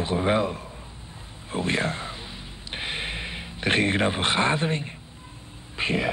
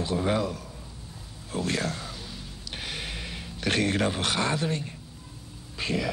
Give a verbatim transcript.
Wel, oh ja. Dan ging ik naar vergaderingen. Ja.